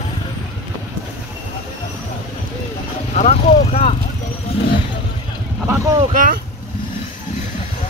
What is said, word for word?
Abang ko ka? Abang ko ka?